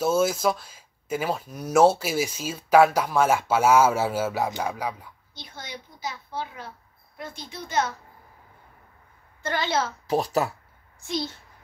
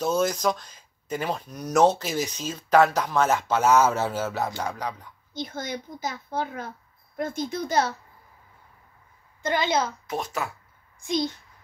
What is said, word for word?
todo eso, tenemos no que decir tantas malas palabras, bla, bla, bla, bla, bla. Hijo de puta, forro, prostituto, trolo. ¿Posta? Sí.